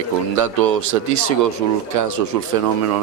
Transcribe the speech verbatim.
Un dato statistico sul caso, sul fenomeno